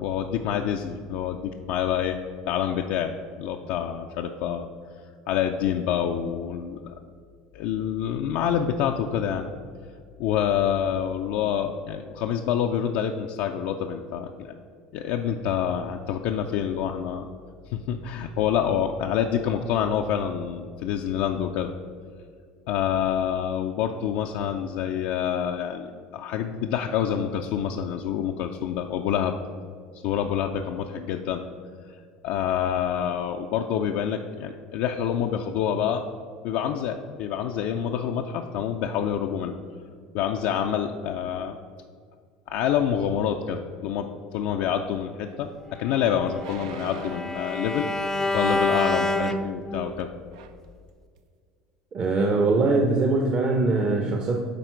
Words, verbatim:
وأوديك معايا ديزني، اللي هو أوديك معايا بقى إيه العالم بتاعي اللي هو بتاع مش عارف بقى علاء الدين بقى والمعالم بتاعته وكده يعني. و- واللي هو يعني وخميس بقى اللي هو بيرد عليه بمستعجب، اللي هو طب انت يا يا ابني انت انت فاكرنا فين اللي هو احنا هو لا هو علاء الدين كان مقتنع ان هو فعلا في ديزني لاند وكده. آه وبرضه مثلا زي آه يعني حاجات بتضحك قوي زي ام كلثوم مثلا، ظهور ام كلثوم ده وابو لهب. ظهور ابو لهب ده كان مضحك جدا. آه وبرضه بيبين لك يعني الرحله اللي هم بياخدوها بقى، بيبقى عامل زي بيبقى عامل زي ايه، هم دخلوا متحف تمام بيحاولوا يهربوا منه. بيبقى عامل زي عمل آه عالم مغامرات كده، اللي هم كل ما بيعدوا من حته اكنها لعبه مثلا، كل ما بيعدوا من آه، ليفل ليفل اعلى ومش عارف ايه وبتاع وكده. أه والله انت زي ما قلت فعلا، آه، الشخصيات